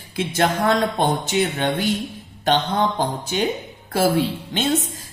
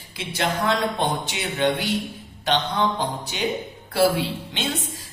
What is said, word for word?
कि जहां न पहुंचे रवि तहां पहुंचे कवि, मीन्स